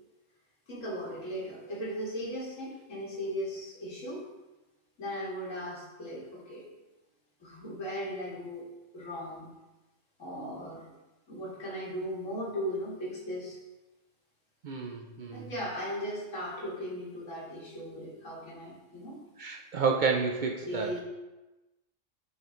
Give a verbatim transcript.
Think about it later. If it is a serious thing, any serious issue, then I would ask, like, okay, where did I go wrong? Or what can I do more to, you know, fix this? Hmm. And hmm. yeah, I'll just start looking into that issue. Like, how can I, you know, How can you fix deal. that?